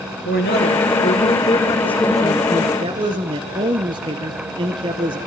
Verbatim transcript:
Or no, we want to create a bunch of scriptures in capitalism that own newspapers in capitalism.